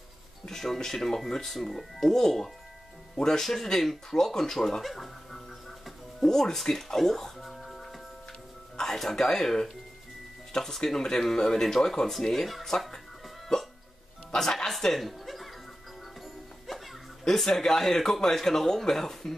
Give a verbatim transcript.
Und da unten steht immer noch Mützen. Oh! Oder schüttel den Pro-Controller. Oh, das geht auch? Alter, geil. Ich dachte, das geht nur mit, dem, äh, mit den Joy-Cons. Nee, zack. Was war das denn? Ist ja geil. Guck mal, ich kann nach oben werfen.